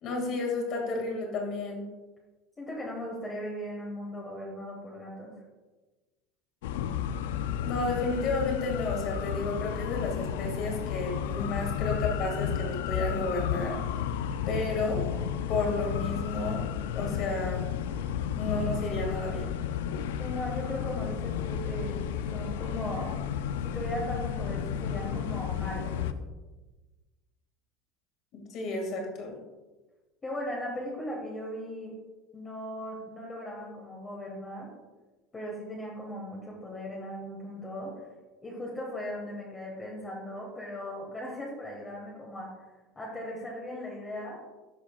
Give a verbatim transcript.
No, sí, eso está terrible también. Siento que no me gustaría vivir en un mundo gobernado por gatos. No, definitivamente no, o sea, te digo, creo que es de las especies que más creo capaces que nos pudieran gobernar, pero por lo mismo, o sea, no nos iría nada bien. Sí, no, yo creo como dices tú, que son como, si tuvieran tantos poderes, serían como malos. Sí, exacto. Que bueno, en la película que yo vi no, no lograban como gobernar, pero sí tenían como mucho poder en algún punto. Y justo fue donde me quedé pensando, pero gracias por ayudarme como a, a aterrizar bien la idea.